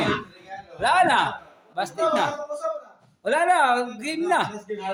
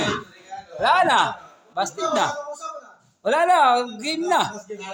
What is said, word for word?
Wala na. Basted na. Wala na. Game na.